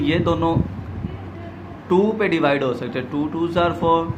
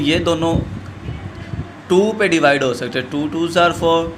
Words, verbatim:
ये दोनों टू पे डिवाइड हो सकते हैं, टू टू ज़ार फोर,